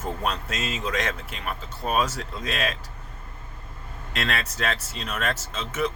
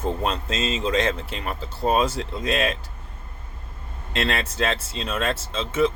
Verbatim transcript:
for one thing, or they haven't came out the closet yet. And that's, that's, you know, that's a good